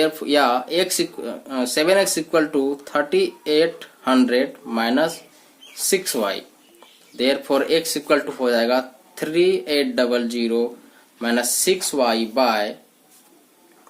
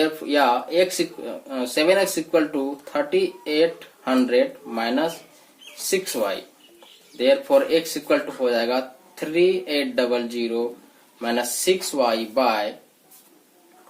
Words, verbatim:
If yeah x uh, seven x equal to thirty-eight hundred minus six y, therefore x equal to हो जाएगा three eight double zero minus six y by